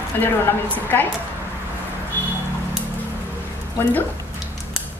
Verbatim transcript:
ಒಂದೆರಡು ಒಣ ಮೆಣಸಿನಕಾಯಿ, ಒಂದು